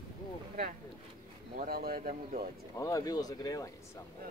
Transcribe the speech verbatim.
Moralo je da mu dođe. Ono je bilo zagrevanje samo.